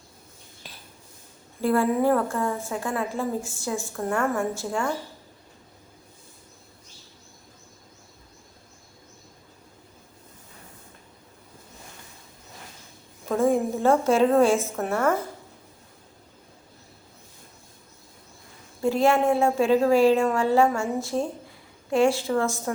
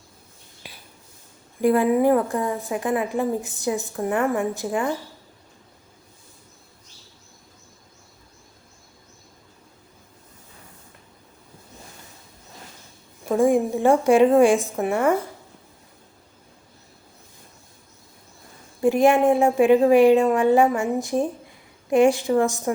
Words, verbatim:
ఇవన్నీ ఒక సెకండ్ అట్లా మిక్స్ చేసుకుందాం మంచిగా. ఇప్పుడు ఇందులో పెరుగు వేసుకుందాం. బిర్యానీలో పెరుగు వేయడం వల్ల మంచి టేస్ట్ వస్తుంది.